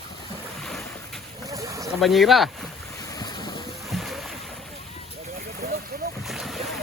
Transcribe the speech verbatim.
Sa Kabanyera.